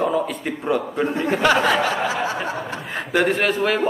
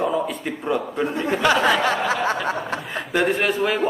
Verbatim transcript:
ono istibrod ben iki. Dadi suwe-suwe